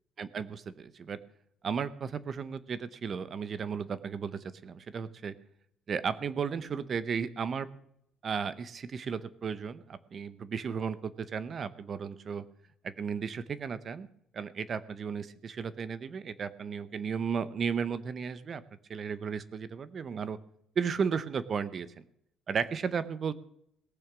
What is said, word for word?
আমি আমি বুঝতে পেরেছি। বাট আমার কথা প্রসঙ্গ যেটা ছিল, আমি যেটা মূলত আপনাকে বলতে চাচ্ছিলাম সেটা হচ্ছে যে, আপনি বললেন শুরুতে যে, এই আমার আ স্থিতিশীলতা প্রয়োজন। আপনি ব বেশি ভ্রমণ করতে চান না। আপনি বরঞ্চ একটা নির্দিষ্ট ঠিকানা চান। কারণ এটা আপনার জীবনে স্থিতিশীলতা এনে দিবে। এটা আপনার নিয়মকে নিয়ম নিয়মের মধ্যে নিয়ে আসবে। আপনার ছেলে রেগুলার স্কুলে যেতে পারবে এবং আরো কিছু সুন্দর, সুন্দর পয়েন্ট দিয়েছেন। বাট একই সাথে আপনি বল